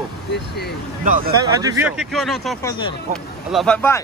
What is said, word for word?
Deixei. Não, Sabe, adivinha o que, que o anão tava fazendo? Vai, vai.